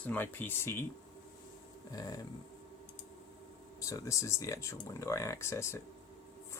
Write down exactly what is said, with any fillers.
This is my P C. Um, so this is the actual window I access it